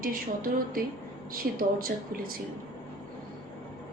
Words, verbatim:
সতেরোতে সে দরজা খুলেছিল।